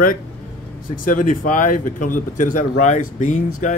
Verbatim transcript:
Correct? six seventy-five. It comes with potato salad, rice, beans, guys.